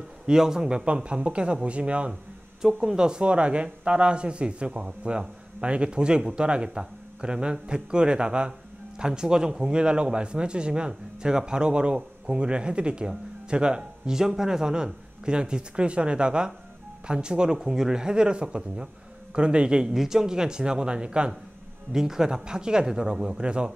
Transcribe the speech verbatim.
이 영상 몇 번 반복해서 보시면 조금 더 수월하게 따라 하실 수 있을 것 같고요. 만약에 도저히 못 따라 하겠다 그러면 댓글에다가 단축어종 공유해 달라고 말씀해 주시면 제가 바로바로 공유를 해 드릴게요. 제가 이전 편에서는 그냥 디스크립션에다가 단축어를 공유를 해 드렸었거든요. 그런데 이게 일정 기간 지나고 나니까 링크가 다 파기가 되더라고요. 그래서